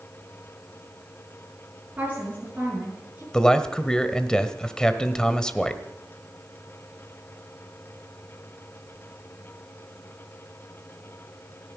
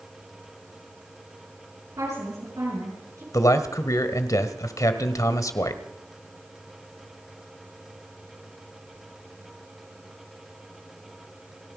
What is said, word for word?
Parsons, the fireman. The life, career, and death of Captain Thomas White.